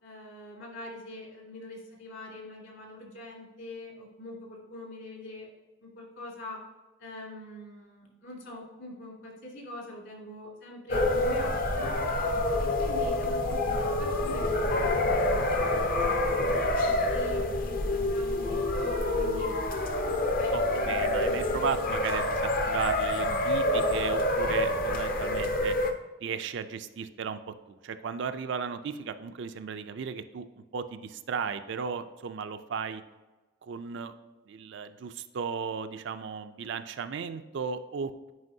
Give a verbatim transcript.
ehm, magari se mi dovesse arrivare una chiamata urgente o comunque qualcuno mi deve dire un qualcosa, ehm, non so, comunque un qualsiasi cosa lo tengo sempre in due app e quindi, ehm, faccio questo quindi Okay, ma hai mai provato magari a disattivare le notifiche oppure fondamentalmente riesci a gestirtela un po' tu? Cioè quando arriva la notifica comunque mi sembra di capire che tu un po' ti distrai, però insomma lo fai con il giusto, diciamo, bilanciamento o